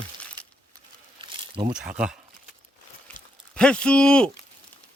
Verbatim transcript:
너무 작아. 패스!